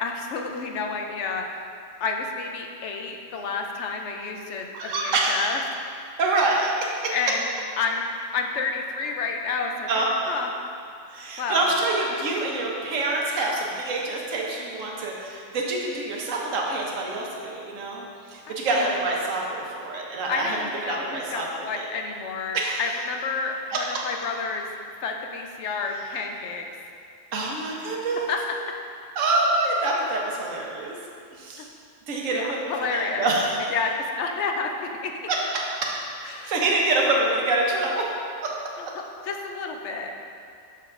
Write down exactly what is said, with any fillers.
Absolutely no idea. I was maybe eight the last time I used a, a V H S. Right. And I'm I'm thirty-three right now, so uh, huh. Wow. But I'm sure you, you and your parents have some V H S tapes you want to that you can do yourself without paying somebody else to do it, you know? But you gotta have the right software for it. And I, I haven't figured out the right software like anymore. I remember one of my brothers fed the V C R pancakes. Oh my goodness. Oh, I thought that was hilarious. Did he get it? Hilarious. Yeah, it's not happy. So he didn't get a hook, he got a trouble. Just a little bit.